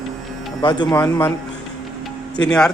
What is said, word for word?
બાજુમાં હનુમાન જેની આરતી